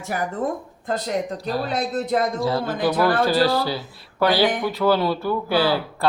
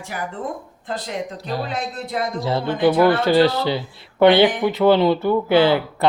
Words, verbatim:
જાદુ થશે. તો કેવું લાગ્યું જાદુ? જાદુ તો બહુ સરસ છે, પણ એક પૂછવાનું હતું કે